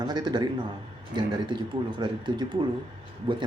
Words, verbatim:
Angkat itu dari nol, jangan dari tujuh puluh. Kalau dari tujuh puluh buat